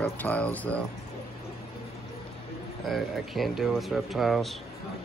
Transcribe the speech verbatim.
Reptiles though. I, I can't deal with reptiles.